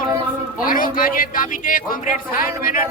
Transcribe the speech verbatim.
কাজের দাবিতে কমরেড সায়ন ব্যানার্জি